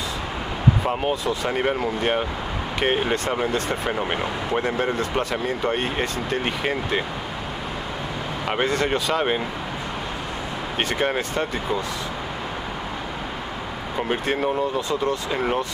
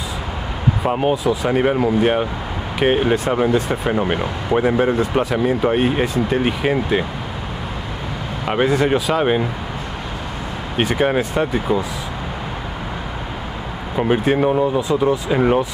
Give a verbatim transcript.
famosos a nivel mundial que les hablen de este fenómeno. Pueden ver el desplazamiento ahí, es inteligente. A veces ellos saben y se quedan estáticos, convirtiéndonos nosotros en los